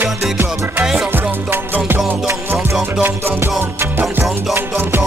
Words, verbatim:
on the club. So dong dong dong dong dong dong dong dong dong dong dong dong dong dong dong.